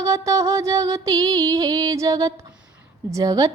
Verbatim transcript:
जगतः जगति हे जगत जगत